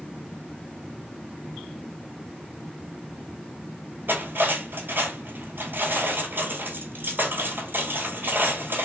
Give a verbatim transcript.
(no speech)